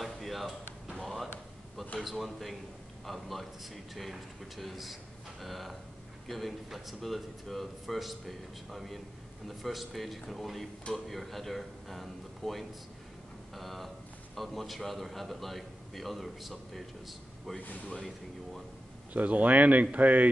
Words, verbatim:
I like the app a lot, but there's one thing I would like to see changed, which is uh, giving flexibility to the first page. I mean, in the first page you can only put your header and the points. Uh, I would much rather have it like the other sub-pages, where you can do anything you want. So the landing page